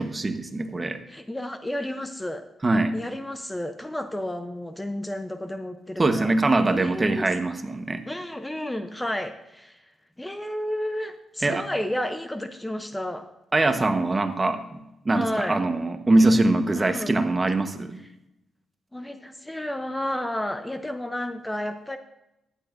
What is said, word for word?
欲しいですね、これ。いや、やります。はい。やります。トマトはもう全然どこでも売ってるそうですよね。から。カナダでも手に入りますもんね。うんうん、はい。えー、え、すごい。いや、いいこと聞きました。あやさんはなんか、なんですか、あはい。の、お味噌汁の具材好きなものあります？お味噌汁は、いやでもなんかやっぱり